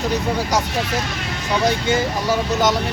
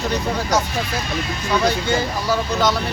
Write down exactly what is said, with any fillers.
হিসেবে কাজ করছেন। সবাইকে আল্লাহ রাব্বুল আলামিন